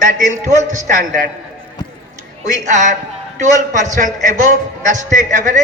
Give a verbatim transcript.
that in twelfth standard we are twelve percent above the state average.